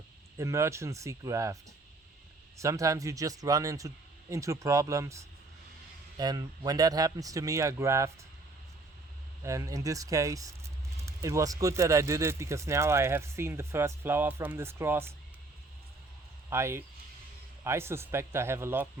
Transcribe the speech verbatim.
emergency graft. Sometimes you just run into into problems, and when that happens to me, I graft. And in this case, it was good that I did it, because now I have seen the first flower from this cross. I I suspect I have a lot